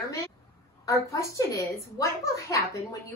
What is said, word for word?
Our question is, what will happen when you